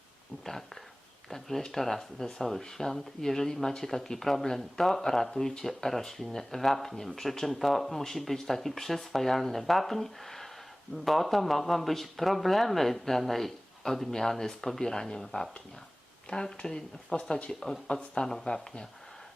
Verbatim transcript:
Tak, także jeszcze raz wesołych świąt. Jeżeli macie taki problem, to ratujcie rośliny wapniem. Przy czym to musi być taki przyswajalny wapń, bo to mogą być problemy danej odmiany z pobieraniem wapnia. Tak, czyli w postaci octanu wapnia